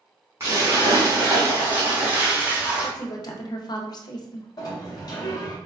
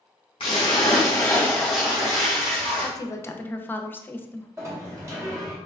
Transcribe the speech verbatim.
Betsy looked up in her father's face and